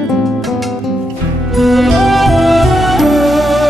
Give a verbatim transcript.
(no speech)